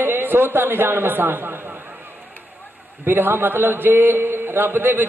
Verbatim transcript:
सोता नहीं जान मसान बिरहा मतलब जे रब दे विच